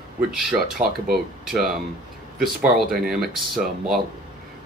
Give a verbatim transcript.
which uh, talk about um, the spiral dynamics uh, model.